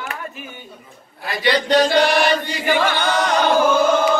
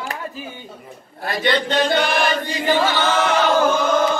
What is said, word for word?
अजद